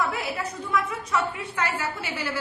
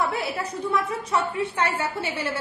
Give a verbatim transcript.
হবে। এটা শুধুমাত্র ছত্রিশ সাইজ এখন अवेलेबल।